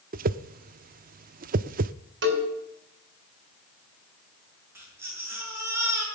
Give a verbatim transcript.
(no speech)